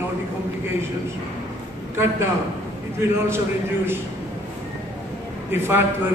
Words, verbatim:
all the complications cut down. It will also reduce the fat